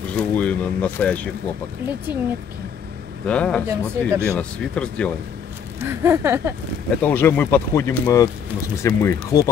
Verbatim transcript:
Вживую на настоящий хлопок. Плети нитки. Да, будем смотри, свитер. Лена, свитер сделаем. Это уже мы подходим, ну, в смысле мы, хлопок